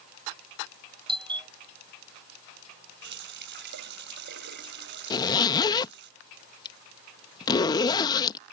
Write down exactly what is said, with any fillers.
(no speech)